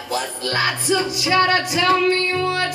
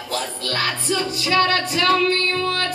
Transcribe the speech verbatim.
What's lots of chatter? Tell me what